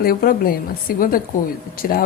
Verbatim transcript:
o problema. Segunda coisa, tirar